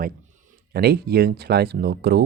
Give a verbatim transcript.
អានេះយើងឆ្លើយសំណួរគ្រូ